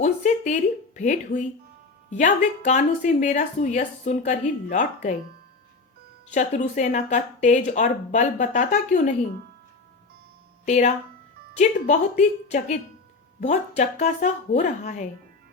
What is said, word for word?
उनसे तेरी भेंट हुई या वे कानों से मेरा सुयश सुनकर ही लौट गए? शत्रु सेना का तेज और बल बताता क्यों नहीं? तेरा चित्त बहुत ही चकित, बहुत चक्का सा हो रहा है।